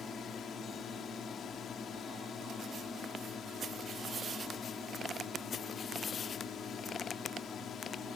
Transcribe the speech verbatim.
(no speech)